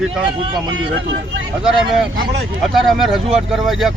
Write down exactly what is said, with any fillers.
ત્રણ ફૂટમાં મંદિર હતું. અત્યારે અમે અત્યારે અમે રજૂઆત કરવા ગયા